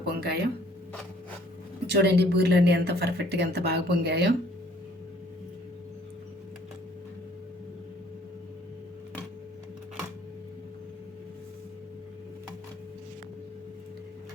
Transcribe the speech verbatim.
పొంగాయో చూడండి. బూరెలన్నీ ఎంత పర్ఫెక్ట్గా ఎంత బాగా పొంగాయో.